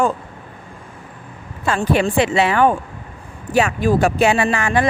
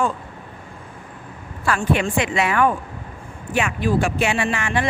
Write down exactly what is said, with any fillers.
ฝังเข็มเสร็จแล้วอยากอยู่กับแกนานๆนั่นแหละ